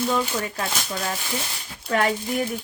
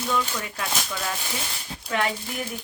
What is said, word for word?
সুন্দর করে কাজ করা আছে। প্রাইস দিয়ে